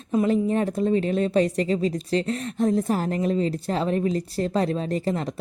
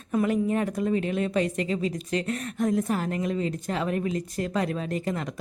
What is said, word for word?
നമ്മളിങ്ങനെ അടുത്തുള്ള വീടുകളിൽ പൈസയൊക്കെ പിരിച്ച് അതിൽ സാധനങ്ങൾ മേടിച്ച് അവരെ വിളിച്ച് പരിപാടിയൊക്കെ നടത്തും.